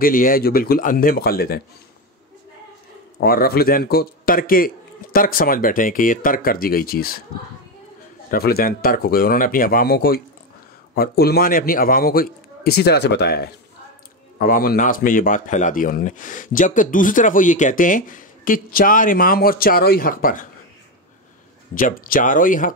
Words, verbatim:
के लिए है जो बिल्कुल अंधे मुक़ल्लिद हैं और रफ़ल ज़हन को तर्क तर्क समझ बैठे हैं कि ये तर्क कर दी गई चीज़, रफ़ल ज़हन तर्क हो गई। उन्होंने अपनी अवामों को और उलमा ने अपनी अवामों को इसी तरह से बताया है, अवामुन नास में ये बात फैला दी उन्होंने। जबकि दूसरी तरफ वो ये कहते हैं कि चार इमाम और चारों ही हक़ पर, जब चारों ही हक़